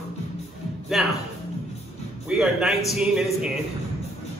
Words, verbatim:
Now, we are nineteen minutes in.